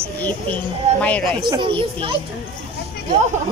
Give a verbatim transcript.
Eating. Myra is eating.